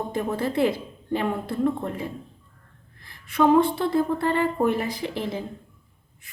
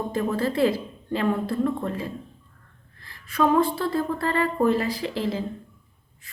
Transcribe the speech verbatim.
দেবতাদের নেমন্তন্ন করলেন। সমস্ত দেবতারা কৈলাসে এলেন।